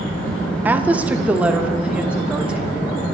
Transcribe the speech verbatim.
Athos took the letter from the hands of D'Artagnan.